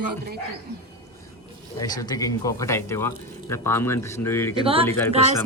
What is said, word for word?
అయితే ఇంకొకటి అయితే ఇలా పాము కనిపిస్తుంది వీడికి